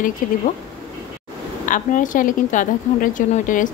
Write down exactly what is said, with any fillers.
রেখে দেব। আপনারা চাইলে কিন্তু আধা ঘন্টার জন্য এটা রেস্ট